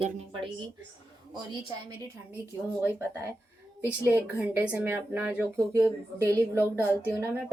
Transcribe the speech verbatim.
करनी पड़ेगी। और ये चाय मेरी ठंडी क्यों हो गई पता है, पिछले एक घंटे से मैं अपना जो, क्योंकि डेली व्लॉग डालती हूँ ना मैं